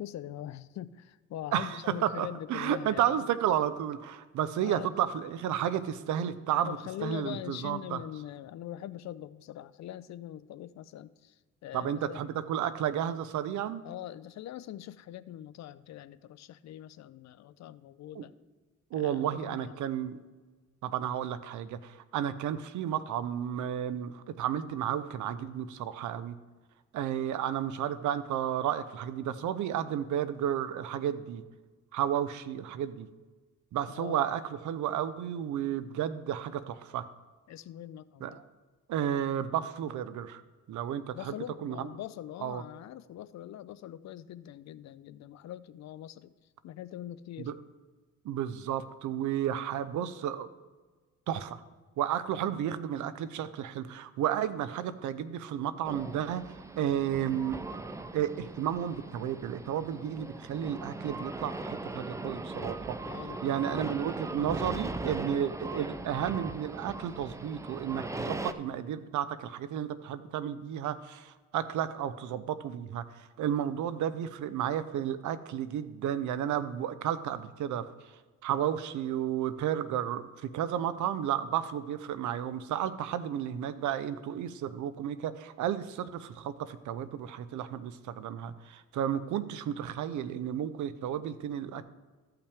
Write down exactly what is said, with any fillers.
بص يا جماعة واحب اعمل الحاجات دي كلها انت عاوز يعني. تاكل على طول، بس هي اه هتطلع في الاخر حاجه تستاهل التعب طب وتستاهل خلينا بقى الانتظار نشيلنا ده. من، انا ما بحبش اطبخ بصراحة، خلينا نسيبنا من الطبيخ مثلا. طب انت آه تحب تاكل اكله جاهزه سريعا؟ اه خلينا مثلا نشوف حاجات من المطاعم كده، يعني ترشح لي إيه مثلا مطاعم موجودة. والله انا آه كان، طب انا هقول لك حاجه. انا كان في مطعم آم، اتعاملت معاه وكان عاجبني بصراحه قوي. آه، انا مش عارف بقى انت رايك في الحاجات دي، بس هو بيقدم برجر الحاجات دي، حواوشي الحاجات دي، بس هو اه اكله حلو قوي وبجد حاجه تحفه. اسمه ايه المطعم ده؟ آه، بافلو برجر، لو انت تحب بافلو، تاكل من اه عنده. بافلو، اه انا اه عارفه بافلو، لا بافلو كويس جدا جدا جدا، وحلاوته ان هو مصري، انا اكلت منه ب- كتير. بالظبط، وبص تحفه، واكله حلو، بيخدم الاكل بشكل حلو. واجمل حاجه بتعجبني في المطعم ده آم، آه، اهتمامهم بالتوابل. التوابل دي اللي بتخلي الاكل بيطلع في حته تانيه خالص بصراحه. اه يعني انا من وجهه نظري ان الاهم من الاكل تظبيطه، انك تظبط المقادير بتاعتك، الحاجات اللي انت بتحب تعمل بيها اكلك او تظبطه بيها. الموضوع ده بيفرق معايا في الاكل جدا. يعني انا اكلت قبل كده حواوشي وبرجر في كذا مطعم، لا بافلو بيفرق معاهم. سالت حد من اللي هناك بقى انتوا ايه سركم ايه كده؟ قال لي السر في الخلطه، في التوابل والحاجات اللي احنا بنستخدمها. فما كنتش متخيل ان ممكن التوابل تنقل الاكل